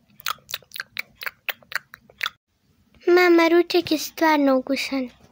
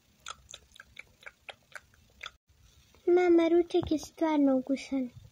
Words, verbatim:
Mamma, Ruth, che stvarno gusan.